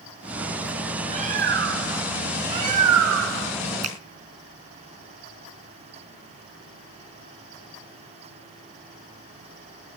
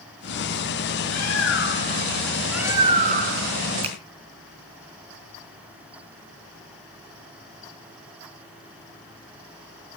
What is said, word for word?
(no speech)